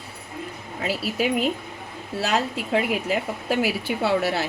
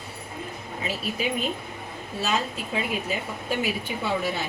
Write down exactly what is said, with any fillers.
आणि इथे मी लाल तिखट घेतलं आहे, फक्त मिरची पावडर आहे.